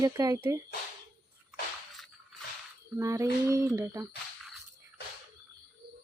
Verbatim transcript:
ഇതൊക്കെ ആയിട്ട് നിറയുന്നുണ്ട് കേട്ടോ.